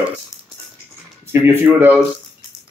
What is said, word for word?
Let's give you a few of those.